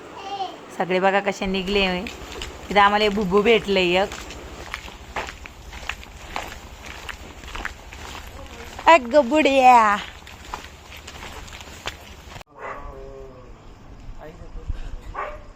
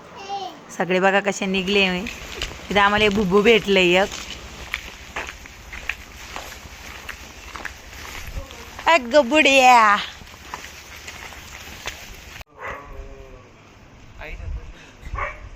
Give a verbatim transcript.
सगळे बघा कसे निघले. इथं आम्हाला एक बुब्बू भेटले. एक अग बुड्या